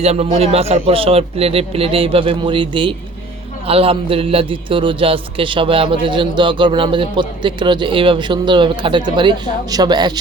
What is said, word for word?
আমরা মুড়ি মাখার পর সবার প্লেটে প্লেটে এইভাবে মুড়ি দিই। আলহামদুলিল্লাহ দ্বিতীয় রোজা আজকে, সবাই আমাদের জন্য দোয়া করবেন, আমাদের প্রত্যেকের রোজা এইভাবে সুন্দরভাবে কাটাতে পারি সবাই।